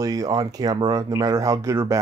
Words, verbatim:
on camera, no matter how good or bad.